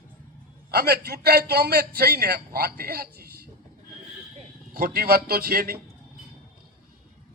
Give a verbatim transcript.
અમે ચૂંટાય તો અમે જ છીએ ને. વાત એ સાચી છે, ખોટી વાત તો છે નહીં.